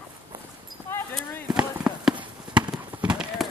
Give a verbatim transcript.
Jay Reed, Melissa.